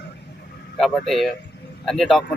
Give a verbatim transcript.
కాబట్టి అన్ని డాక్యుమెంట్